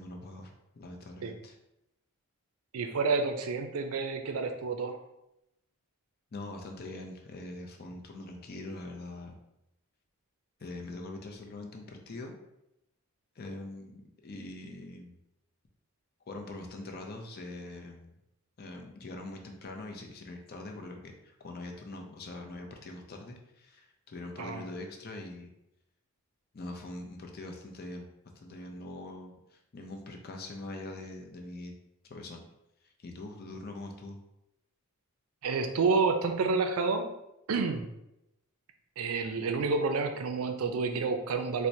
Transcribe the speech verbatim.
No puedo, lamentablemente. ¿Y fuera de tu accidente, qué, qué tal estuvo todo? No, bastante bien. Eh, fue un turno tranquilo, la verdad. Eh, me tocó arbitrar solamente un partido em, y jugaron por bastante rato. Se, em, llegaron muy temprano y se quisieron ir tarde, por lo que, como no había turno, o sea, no había partido más tarde, tuvieron un par de minutos Ah, extra y no, fue un, un partido bastante bien, bastante bien. No hubo ningún percance más allá de, de mi tropezón. ¿Y tú, tu turno cómo estuvo? eh, estuvo bastante relajado. El, el único problema es que en un momento tuve que ir a buscar un balón